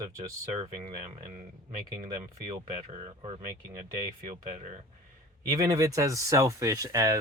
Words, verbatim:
of just serving them and making them feel better or making a day feel better. Even if it's as selfish as